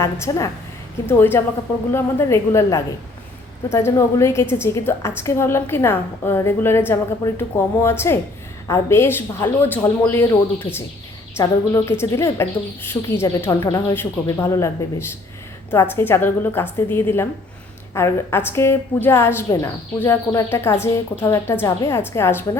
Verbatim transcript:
লাগছে না, কিন্তু ওই জামা কাপড়গুলো আমাদের রেগুলার লাগে, তো তাই জন্য ওগুলোই কেচেছি। কিন্তু আজকে ভাবলাম কি না, রেগুলারের জামা কাপড় একটু কমও আছে আর বেশ ভালো ঝলমলিয়ে রোদ উঠেছে, চাদরগুলো কেচে দিলে একদম শুকিয়ে যাবে, ঠনঠনা হয়ে শুকোবে, ভালো লাগবে বেশ। তো আজকে চাদরগুলো কাচতে দিয়ে দিলাম। আর আজকে পূজা আসবে না, পূজা কোনো একটা কাজে কোথাও একটা যাবে, আজকে আসবে না।